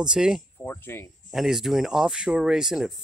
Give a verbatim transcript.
What's he? fourteen. And he's doing offshore racing at